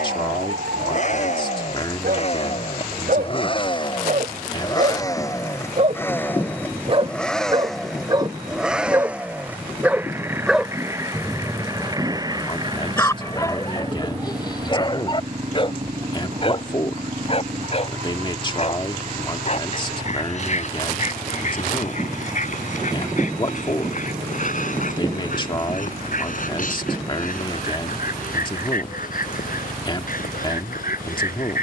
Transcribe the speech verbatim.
child once turned again into wolf. And what for? That they may try my pets to marry me again into whom? And what for? That they may try my pets to marry me again into whom? And, and into whom?